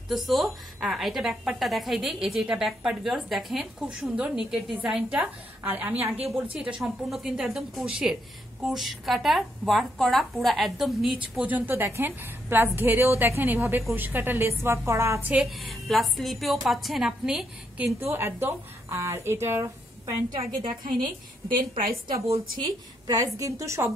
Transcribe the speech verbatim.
তো সো এটা ব্যাক পার্টটা দেখাই দিই। এই যে এটা ব্যাক পার্ট ভিউয়ার্স, দেখেন খুব সুন্দর নিকের ডিজাইনটা। আর আমি আগে বলছি এটা সম্পূর্ণ কিন্তু একদম কুরশের কুরশ কাটা ওয়ার্ক করা, পুরা একদম নিচ পর্যন্ত দেখেন। প্লাস ঘেরেও দেখেন এভাবে কুরশ কাটা লেস ওয়ার্ক করা আছে, প্লাস স্লিপেও পাচ্ছেন আপনি কিন্তু একদম। আর এটার প্যান্টটা আগে দেখাই নেই, দেন প্রাইসটা বলছি। প্রাইস কিন্তু সব